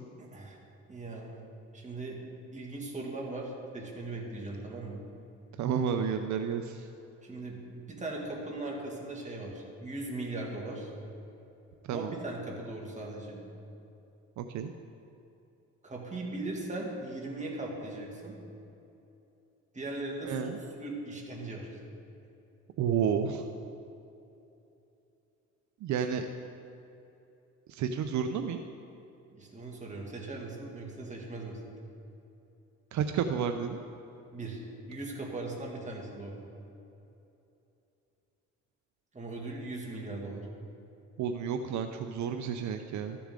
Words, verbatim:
Ya şimdi ilginç sorular var. Seçmeni bekleyeceğim, tamam mı? Tamam abi gönder gelsin. Şimdi bir tane kapının arkasında şey var. yüz milyar dolar. Ama bir Tamam. tane kapı doğru sadece. Okey. Kapıyı bilirsen yirmiye katlayacaksın. Diğerlerinde Ee? sonsuz bir işkence var. Oo. Yani seçmek zorunda mıyım? İşte onu soruyorum. Seçer misin yoksa seçmez misin? Kaç kapı var dedin? Bir. Yüz kapı arasından bir tanesi doğru. Ama ödül yüz milyar dolar. Oğlum yok lan çok zor bir seçenek ya.